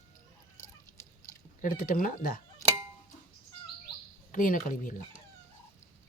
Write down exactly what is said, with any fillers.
எடுத்துட்டோம்னா இதா க்ளீனாக கழுவிடலாம்.